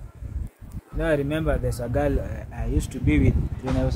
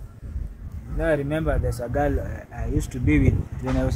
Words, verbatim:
Now I remember there's a girl uh, I used to be with when I was